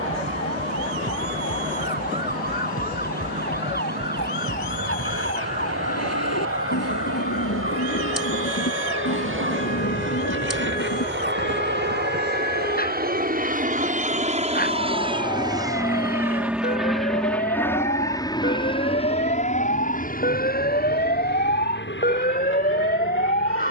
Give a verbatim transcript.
(no speech)